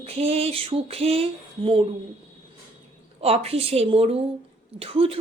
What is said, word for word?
সুখে সুখে মরু, অফিসে মরু, ধুধু